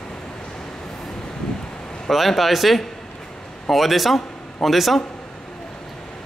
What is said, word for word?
Pas de rien par ici? On redescend? On descend?